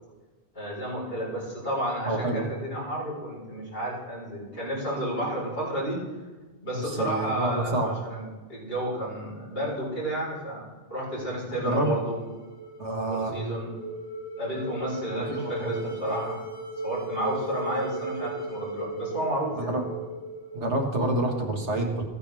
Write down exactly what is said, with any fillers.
آآ زي ما قُلت لك، بس طبعًا آه عشان كانت حلو. الدنيا حَر كنت مش عارف أنزل، كان نِفْسي أنزل البحر في الفترة دي، بس بس الصراحة الوضع لأ، صعب. عشان الجو كان برد وكده يعني، فرُحت سان ستيفانو جرّبت برضه four آه. season قابلت ممثل هناك مش فاكر اسمه بصراحة، اتصوّرت معاه والصورة معايا بس أنا مش عارف اسمه لغاية دلوقتي، بس هو معروف يعني. جرّبت جرّبت برضه رُحت بورسعيد برضه.